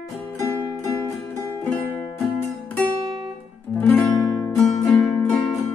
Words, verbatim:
(no speech)